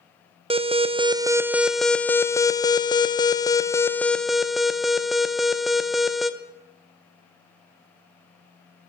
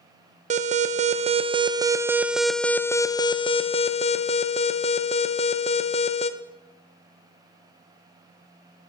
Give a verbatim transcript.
(no speech)